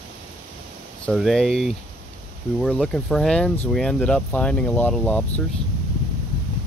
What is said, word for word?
So they, we were looking for hens. We ended up finding a lot of lobsters.